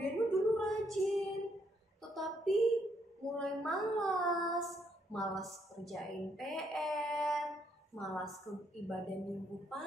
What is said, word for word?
Benu dulu rajin, tetapi mulai malas, malas kerjain P R, malas ke ibadah minggu pagi.